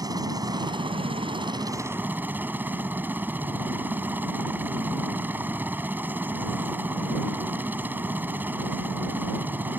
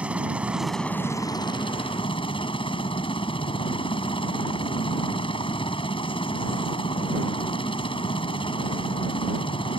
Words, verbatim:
(no speech)